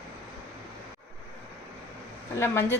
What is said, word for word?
நல்லா மஞ்சள்